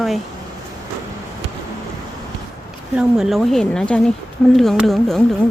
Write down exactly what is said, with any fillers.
เราเหมือนเราเห็นนะจ๊ะนี่มันเหลืองเหลืองเหลืองเหลือง